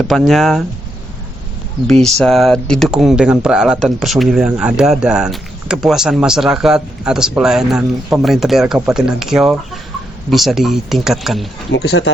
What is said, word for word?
depannya bisa didukung dengan peralatan personil yang ada dan kepuasan masyarakat atas pelayanan pemerintah daerah Kabupaten Nagrijo bisa ditingkatkan. Mungkin saya